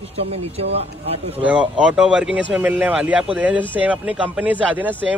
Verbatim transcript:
System में नीचे हुआ ऑटो ऑटो वर्किंग इसमें मिलने वाली है आपको। जैसे सेम अपनी कंपनी से आती है ना, सेम